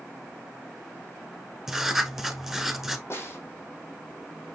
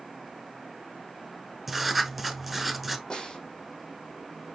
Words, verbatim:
(no speech)